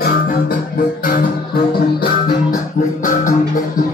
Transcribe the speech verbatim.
(no speech)